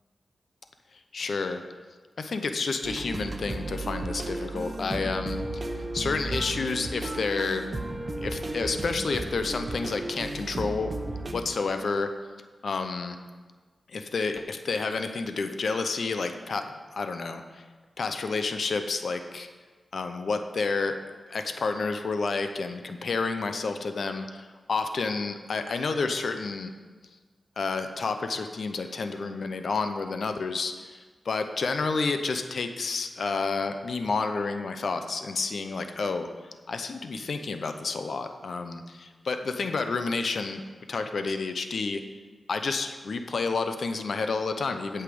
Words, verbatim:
Sure. I think it's just a human thing to find this difficult. I um certain issues if they're if especially if there's some things I can't control whatsoever, um if they if they have anything to do with jealousy, like pa- I don't know, past relationships, like um, what their ex-partners were like and comparing myself to them. Often I, I know there's certain uh, topics or themes I tend to ruminate on more than others. But generally, it just takes uh, me monitoring my thoughts and seeing, like, oh, I seem to be thinking about this a lot. Um, but the thing about rumination, we talked about A D H D, I just replay a lot of things in my head all the time, even